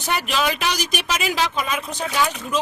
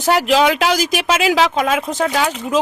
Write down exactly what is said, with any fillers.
খোসার জলটাও দিতে পারেন বা কলার খোসার ডাস্ট গুঁড়ো